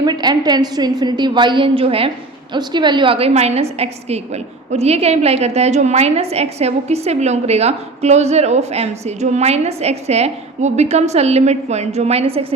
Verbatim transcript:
Limit N tends to infinity Y N जो है उसकी वैल्यू आ गई माइनस एक्स के इक्वल। और ये क्या इंप्लाई करता है, जो माइनस एक्स है वो किससे बिलोंग करेगा, क्लोजर ऑफ एम से। जो माइनस एक्स है वो बिकम्स अ लिमिट पॉइंट, जो माइनस एक्स